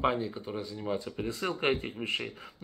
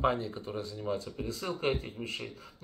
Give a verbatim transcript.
компании, которые занимаются пересылкой этих вещей.